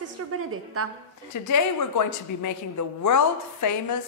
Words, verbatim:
Sister Benedetta. Today we're going to be making the world famous